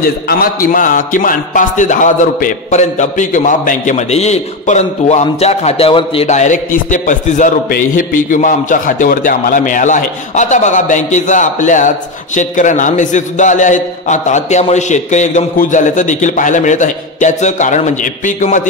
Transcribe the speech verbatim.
म्हणजेच आम्हा किमान किमान पाच ते दहा हजार रुपये पर्यंत पीक विमा बँकेमध्ये येईल, परंतु आमच्या खात्यावरती डायरेक्ट तीस ते पस्तीस हजार रुपये हे पीक विमा आमच्या खात्यावरती आम्हाला मिळाला आहे। आता बघा बँकेचा आपल्याच शेतकऱ्यांना मेसेज सुद्धा आले आहेत आता, त्यामुळे शेतकरी एकदम खुश झाल्याचं देखील पाहायला मिळत आहे। त्याचं कारण म्हणजे पीक विमा